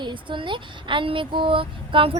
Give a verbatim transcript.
ఇస్తుంది అండ్ మీకు కంఫర్ట్